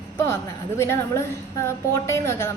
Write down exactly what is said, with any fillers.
ഇപ്പോൾ വന്നത് അത് പിന്നെ നമ്മൾ പോട്ടേന്ന് വെക്കാം.